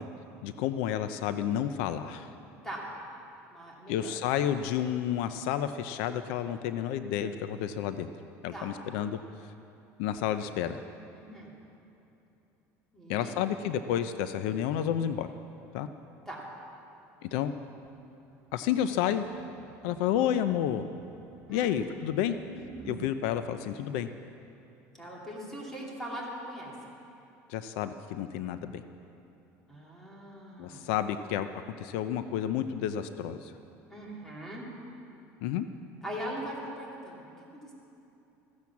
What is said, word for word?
de como ela sabe não falar. Tá, ma me Eu conta. saio de uma sala fechada que ela não tem a menor ideia do que aconteceu lá dentro. Ela tá me Tá. esperando na sala de espera. Hum. Ela E sabe que depois dessa reunião nós vamos embora, tá. Tá. Então, assim que eu saio, ela fala: "Oi amor, e Hum. aí, tá tudo bem?" Eu viro pra ela e falo assim: "Tudo bem." Ela, pelo seu jeito de falar, já conhece. Já sabe que não tem nada bem. Ela Ah. sabe que a aconteceu alguma coisa muito desastrosa. Uhum. Uhum. Aí ela não vai ficar perguntando: "O que aconteceu?"